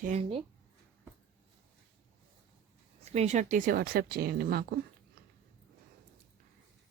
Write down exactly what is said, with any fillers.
చేయండి, screen shot తీసి WhatsApp చేయండి మాకు.